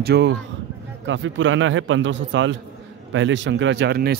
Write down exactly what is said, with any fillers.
जो काफ़ी पुराना है। पंद्रह सौ साल पहले शंकराचार्य ने